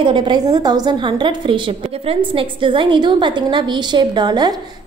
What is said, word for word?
இதோட price வந்து one thousand one hundred free shipping. Okay friends, next design இதுவும் பாத்தீங்கன்னா V shape dollar.